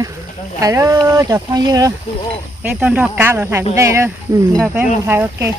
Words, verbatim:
phải đó cho phong dư đó cái con đỏ cá là phải đây đó rồi cái mà phải ok